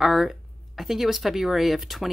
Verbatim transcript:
our, I think it was February of twenty